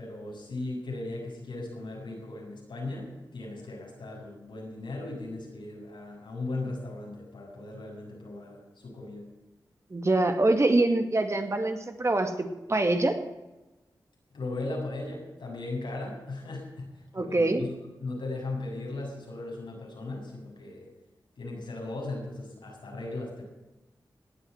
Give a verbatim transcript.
Pero sí creería que si quieres comer rico en España, tienes que gastar buen dinero y tienes que ir a, a un buen restaurante para poder realmente probar su comida. Ya, oye, ¿y, en, y allá en Valencia probaste paella? Probé la paella, también cara, Ok. porque incluso no te dejan pedirla si solo eres una persona, sino que tienen que ser dos, entonces hasta reglas te